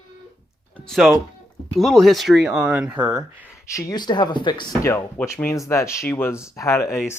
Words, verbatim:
So, little history on her. She used to have a fixed skill, which means that she was had a